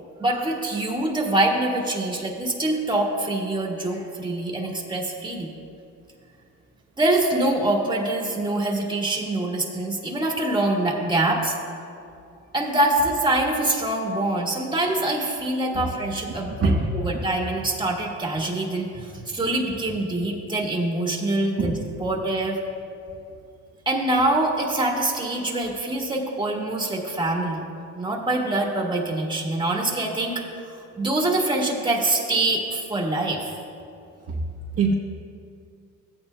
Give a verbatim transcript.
But with you, the vibe never changed. Like we still talk freely or joke freely and express freely. There is no awkwardness, no hesitation, no distance, even after long la- gaps. And that's the sign of a strong bond. Sometimes I feel like our friendship evolved over time and it started casually, then slowly became deep, then emotional, then supportive. And now it's at a stage where it feels like almost like family, not by blood but by connection. And honestly, I think those are the friendships that stay for life.